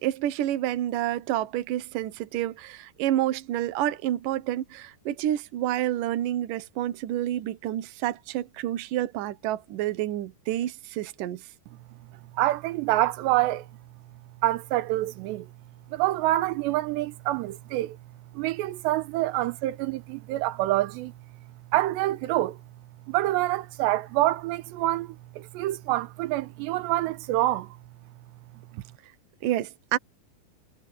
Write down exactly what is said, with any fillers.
especially when the topic is sensitive, emotional, or important, which is why learning responsibly becomes such a crucial part of building these systems. I think that's why unsettles me. Because when a human makes a mistake, we can sense their uncertainty, their apology, and their growth. But when a chatbot makes one, it feels confident even when it's wrong. Yes,